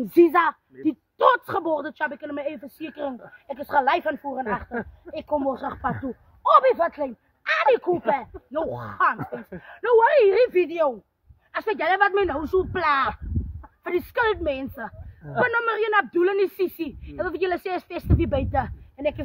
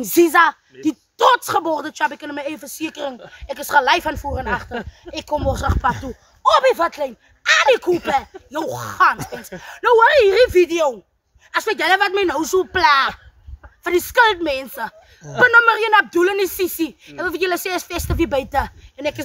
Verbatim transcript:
Ziza, die doodgeboren chab, ik kan me even verzekeren. Ik is gaan live aan voeren achter. Ik kom wel terug pa toe. Op wat klein. Aan die koepen. Yo, gans. Nou hoor je hier video. Als we jij wat mij nou zo pla. Van die skuldmensen. Benummer je naar Abdul en die Sisi. En we willen zeggen is feest of je buiten. En ik is